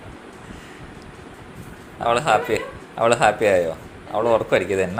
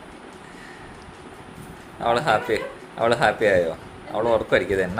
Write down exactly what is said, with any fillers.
അവൾ ഹാപ്പി അവൾ ഹാപ്പി ആയോ? അവൾ ഉറക്കമായിരിക്കും തന്നെ.